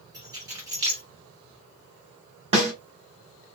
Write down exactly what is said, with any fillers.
(no speech)